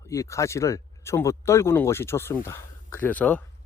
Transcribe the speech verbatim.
이 가지를 전부 떨구는 것이 좋습니다. 그래서